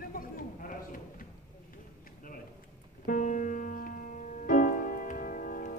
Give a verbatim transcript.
Хорошо. Давай.